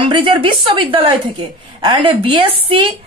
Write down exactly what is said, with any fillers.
ক্যামব্রিজের বিশ্ববিদ্যালয় থেকে, and BSc